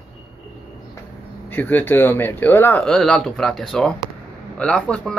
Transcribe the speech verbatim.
Și cât merge. Ăla, ăla altul, frate, sau? Ăla a fost până